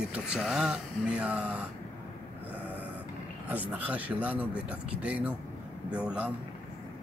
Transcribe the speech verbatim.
תוצאה מההזנחה שלנו בתפקידנו בעולם